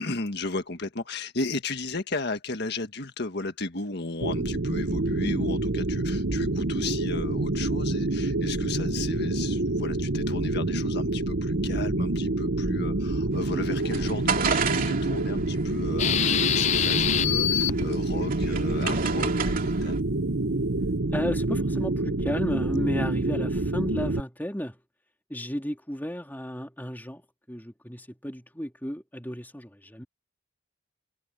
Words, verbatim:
Je vois complètement et et tu disais qu'à qu'à l'âge adulte, voilà, tes goûts ont un petit peu évolué ou en tout cas tu tu écoutes aussi, heu, autre chose et est-ce que ça c'est voilà, tu t'es tourné vers des choses un petit peu plus calmes, un petit peu plus, heu heu, voilà, vers quel genre de musique tu t'es tourné un petit peu, heu, un petit peu, heu heu, rock, heu, hard rock, métal? Heu, c'est pas forcément plus calme, mais arrivé à la fin de la vingtaine, j'ai découvert un un genre que je connaissais pas du tout et que, adolescent, j'aurais jamais